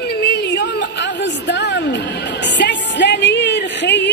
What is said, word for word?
milyon ağızdan seslenir xeyir.